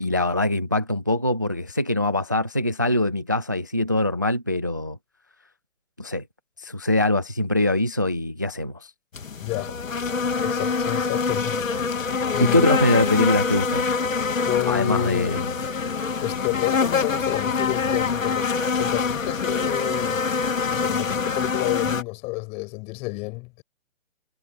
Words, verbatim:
Y la verdad que impacta un poco porque sé que no va a pasar, sé que salgo de mi casa y sigue todo normal, pero no sé, sucede algo así sin previo aviso y ¿qué hacemos? Ya. Exacto, exacto. ¿Y qué otro género de películas te gustan? Además de... Pues, pues terror, me gusta mucho, la historia últimamente, pues, pues así casi de, no sé, como típica película de domingo, ¿sabes? De sentirse bien.